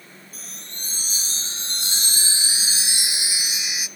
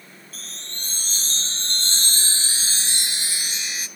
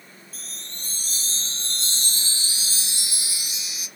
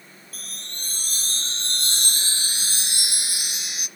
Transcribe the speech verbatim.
(no speech)